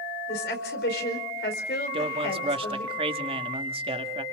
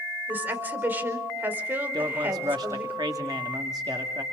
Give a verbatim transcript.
This exhibition has filled George the heads once rushed of like the... a crazy man among the scattered